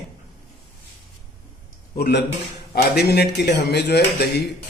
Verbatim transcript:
और लगभग आधे मिनट के लिए हमें जो है दही